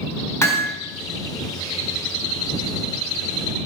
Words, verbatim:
(no speech)